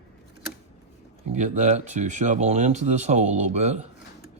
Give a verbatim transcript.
And get that to shove on into this hole a little bit.